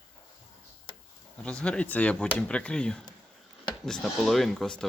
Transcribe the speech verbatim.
Розгориться, я потім прикрию. Десь наполовинку оставлю.